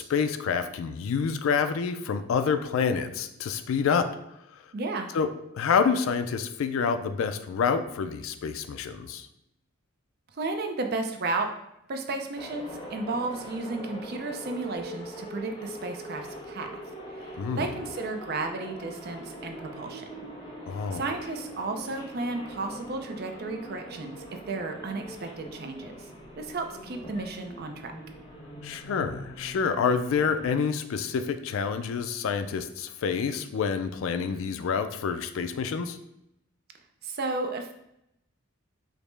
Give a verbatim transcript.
spacecraft can use gravity from other planets to speed up. Yeah. So, how do scientists figure out the best route for these space missions? Planning the best route for space missions involves using computer simulations to predict the spacecraft's path. They Mm. consider gravity, distance, and propulsion. Oh, Scientists also plan possible trajectory corrections if there are unexpected changes. This helps keep the mission on track. sure, sure. Are there any specific challenges scientists face when planning these routes for space missions? So, if